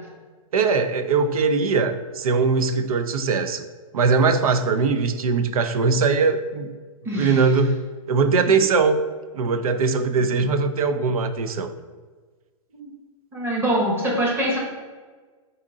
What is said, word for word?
É, eu queria ser um escritor de sucesso, mas é mais fácil para mim vestir-me de cachorro e sair urinando. Eu vou ter atenção, não vou ter a atenção que desejo, mas vou ter alguma atenção. Bom, você pode pensar